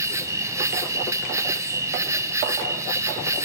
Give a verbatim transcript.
(no speech)